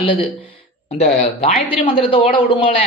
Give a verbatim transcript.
நல்லது. அந்த காயத்ரி மந்திரத்தை ஓட விடுங்களேன்.